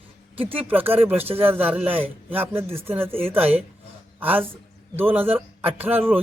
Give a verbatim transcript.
किती प्रकारे भ्रष्टाचार झालेला आहे हे आपल्याला दिसण्यात येत आहे। आज दोन हजार अठरा रोज